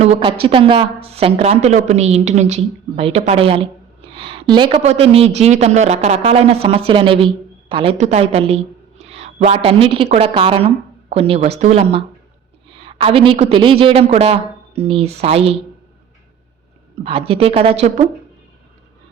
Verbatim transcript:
నువ్వు ఖచ్చితంగా సంక్రాంతిలోపు నీ ఇంటి నుంచి బయటపడేయాలి. లేకపోతే నీ జీవితంలో రకరకాలైన సమస్యలనేవి తలెత్తుతాయి తల్లి. వాటన్నిటికీ కూడా కారణం కొన్ని వస్తువులమ్మా. అవి నీకు తెలియజేయడం కూడా నీ సాయి బాధ్యతే కదా చెప్పు.